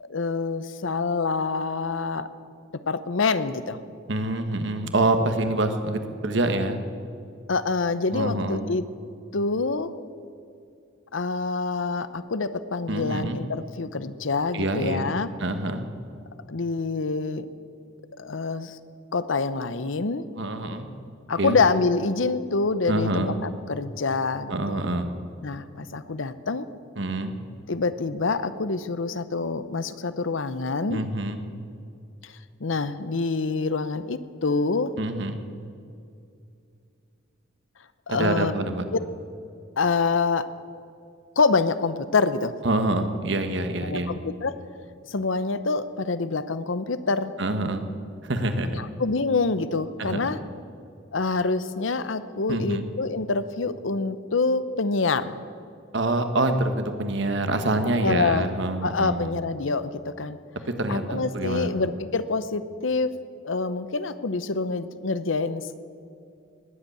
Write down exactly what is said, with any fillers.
Eee, salah departemen gitu. Mmm, mhm. Oh, pas ini pas lagi kerja ya? Heeh, jadi Heeh waktu heeh. itu eee, aku dapet Mhm panggilan mhm. interview kerja Iya gitu iya. ya, Heeh heeh. di, eee, s kota yang lain. Heeh heeh. Aku Iya. udah ambil izin tuh Heeh dari heeh. tempat aku kerja Heeh gitu. heeh. Nah, pas aku dateng, Mhm. tiba-tiba aku disuruh satu masuk satu ruangan. Mhm. Nah, di ruangan itu Mhm. Ada ada eee, apa ada apa? it eee, kok banyak komputer gitu. Heeh heeh. Iya iya iya Banyak iya. komputer, semuanya itu pada di belakang komputer. Heeh heeh. Aku bingung gitu, Heeh. karena, eee, harusnya aku itu Mhm. interview untuk penyiar. Oh oh interview untuk penyiar, asalnya ya? Heeh, Heeh heeh, heeh. penyiar radio gitu kan. Tapi Aku ternyata masih bagaimana? berpikir positif, eee, mungkin aku disuruh nge ngerjain s